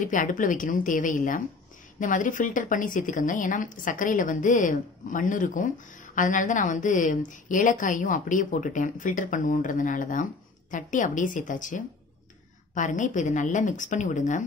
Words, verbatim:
திருப்பி அடுப்பில் வைக்கணும்னு தேவையில்லை. இந்த மாதிரி ஃபில்டர் பண்ணி சேர்த்துக்கோங்க. ஏன்னா சர்க்கரையில் வந்து மண் இருக்கும், அதனால தான் நான் வந்து ஏலக்காயும் அப்படியே போட்டுட்டேன், ஃபில்டர் பண்ணுவோன்றதுனால தான். தட்டி அப்படியே சேர்த்தாச்சு பாருங்கள். இப்போ இதை நல்லா மிக்ஸ் பண்ணி விடுங்க.